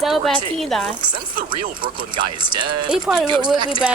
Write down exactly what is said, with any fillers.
So bad, he died. Since the real Brooklyn guy is dead, he probably would be bad.